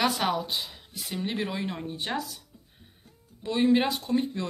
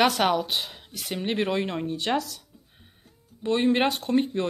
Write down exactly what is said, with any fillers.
Glass Out isimli bir oyun oynayacağız. Bu oyun biraz komik bir oyun.